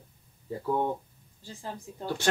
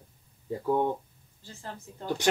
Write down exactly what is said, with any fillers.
Jako... Že sám si to... to